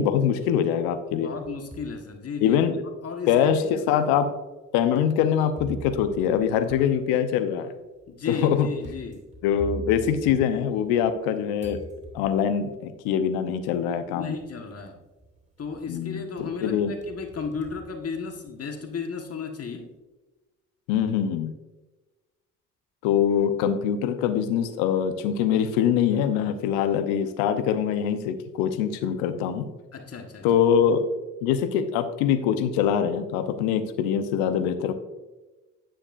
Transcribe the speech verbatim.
बहुत मुश्किल हो जाएगा आपके लिए। बहुत मुश्किल है सर। जी, जी। इवन और और इसमें कैश के साथ आप पेमेंट करने में आपको दिक्कत होती है, अभी हर जगह यूपीआई चल रहा है। जी, तो जी, जी। जो बेसिक चीज़ें हैं वो भी आपका जो है ऑनलाइन किए बिना नहीं चल रहा है काम। नहीं चल रहा है। तो इसके लिए तो तो हमें लगता है इसीलिए कि भाई कंप्यूटर का बिजनेस बेस्ट बिजनेस होना चाहिए। हम्म हम्म हम्म। तो कंप्यूटर का बिजनेस चूंकि मेरी फील्ड नहीं है, मैं फिलहाल अभी स्टार्ट करूंगा यहीं से कि कोचिंग शुरू करता हूँ। अच्छा, अच्छा, अच्छा। तो जैसे कि आपकी भी कोचिंग चला रहे हैं तो आप अपने एक्सपीरियंस से ज़्यादा बेहतर